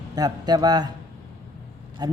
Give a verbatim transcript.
นะครับแต่ว่า